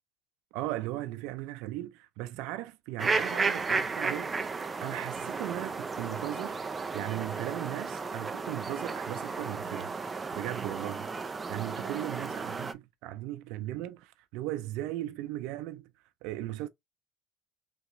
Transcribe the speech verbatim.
اه اللي هو اللي فيه أمينة خليل. بس عارف يعني في حاجة اتفرجت عليها، أنا حسيت إن أنا كنت منتظر، يعني من كلام الناس أنا كنت منتظر أحداث أكتر من كده، بجد والله. يعني أنت كل الناس قاعدين قاعدين يتكلموا اللي هو إزاي الفيلم جامد، آه، المسلسل